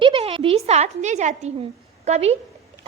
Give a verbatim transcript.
बहन भी साथ ले जाती हूँ। कभी